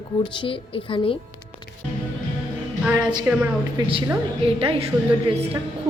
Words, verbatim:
ঘুরছি এখানেই। আর আজকে আমার আউটফিট ছিল এইটা, এই সুন্দর ড্রেসটা।